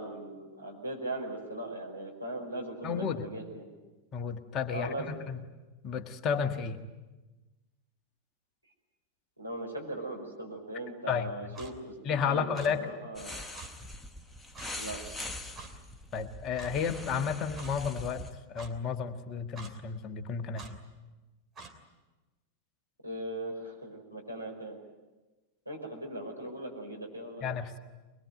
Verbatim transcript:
على الباب يعني، بس لأ يعني فاهم لازم كل ده موجودة يتواجهني. موجودة. طيب هي اه حاجة لازم. مثلا بتستخدم في إيه؟ لو نشجر بقى بتستخدم في إيه؟ أنت طيب شوف ليها استخدام علاقة بالأكل؟ الصراحة. لأ. طيب آه، هي عامة معظم الوقت أو معظم البيوت المصرية مثلا بيكون مكانها فين؟ إيه، مكانها فين؟ أنت حدد لي أماكن وأقول لك موجودة فيها ولا يعني لأ. في